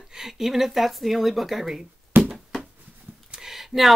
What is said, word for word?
even if that's the only book I read. Now,